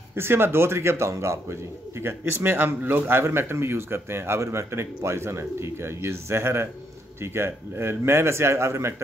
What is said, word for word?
इसके मैं दो तरीके बताऊंगा आपको जी, ठीक है। इसमें हम लोग आइवरमेक्टिन भी यूज़ करते हैं। आइवरमेक्टिन एक पॉइजन है, ठीक है, ये जहर है, ठीक है। मैं वैसे आइवरमेक्टिन